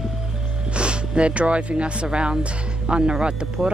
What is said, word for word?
They're driving us around Anna Rata Pora.